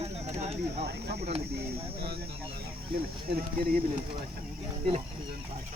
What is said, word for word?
सब उठा लेती है। ले ले ये भी ले ले।